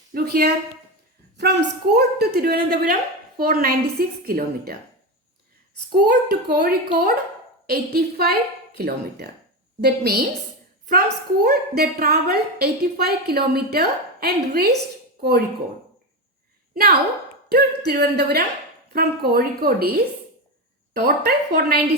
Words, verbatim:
Look here. From school to Thiruvananthapuram, four hundred ninety-six kilometers. School to Kozhikode, eighty-five kilometers. That means from school they traveled eighty-five kilometers and reached Kozhikode. Now to Thiruvananthapuram from Kozhikode is total four hundred ninety-six